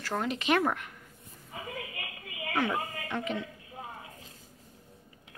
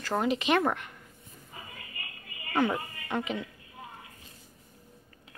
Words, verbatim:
Controlling the camera. I'm a, I can